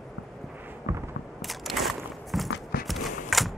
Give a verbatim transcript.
(no speech)